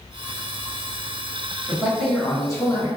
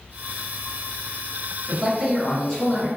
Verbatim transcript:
The fact that you're on the tour